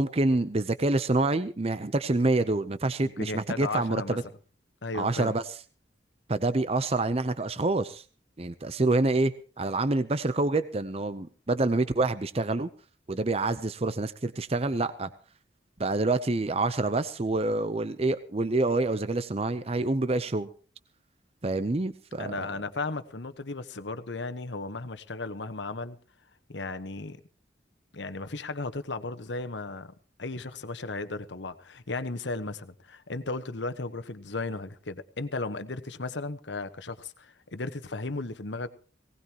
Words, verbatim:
ممكن بالذكاء الاصطناعي ما يحتاجش المية دول، ما ينفعش، ممكن مش محتاج يحتاج يدفع عشرة مرتبات مثلا. او ايوه عشرة فهمت. بس. فده بيأثر علينا احنا كأشخاص. يعني تأثيره هنا ايه على العامل البشري قوي جدا، ان هو بدل ما مية واحد بيشتغلوا وده بيعزز فرص ناس كتير تشتغل، لا بقى دلوقتي عشرة بس، والاي والاي اي او الذكاء الاصطناعي هيقوم بباقي الشغل. فاهمني؟ ف انا انا فاهمك في النقطة دي، بس برضو يعني هو مهما اشتغل ومهما عمل، يعني يعني مفيش حاجة هتطلع برضو زي ما أي شخص بشري هيقدر يطلعها. يعني مثال مثلا، أنت قلت دلوقتي هو جرافيك ديزاين وحاجات كده، أنت لو ما قدرتش مثلا ك- كشخص قدرت تفهمه اللي في دماغك